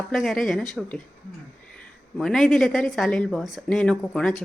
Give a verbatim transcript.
आपलं गॅरेज आहे ना शेवटी, मग नाही दिले तरी चालेल बॉस. नाही नको कोणाचे